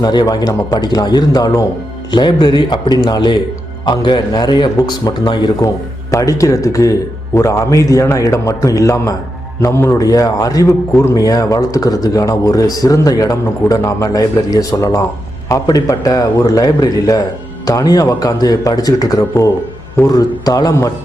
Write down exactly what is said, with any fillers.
நிறைய வாங்கி நம்ம படிக்கலாம். இருந்தாலும் லைப்ரரி அப்படின்னாலே அங்கே நிறைய புக்ஸ் மட்டும்தான் இருக்கும். படிக்கிறதுக்கு ஒரு அமைதியான இடம் மட்டும் இல்லாமல் நம்மளுடைய அறிவு கூர்மையை வளர்த்துக்கிறதுக்கான ஒரு சிறந்த இடம்னு கூட நாம் லைப்ரரியை சொல்லலாம். அப்படிப்பட்ட ஒரு லைப்ரரியில் தனியாக உக்காந்து படிச்சுக்கிட்டு இருக்கிறப்போ ஒரு தலை மட்டும்